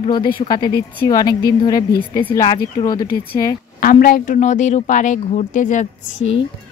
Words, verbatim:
রোদে শুকাতে দিচ্ছি, অনেক দিন ধরে ভিজতে ছিল, আজ একটু রোদ উঠেছে। আমরা একটু নদীর পাড়ে ঘুরতে যাচ্ছি।